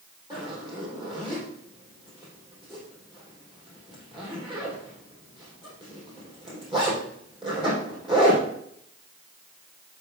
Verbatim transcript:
(no speech)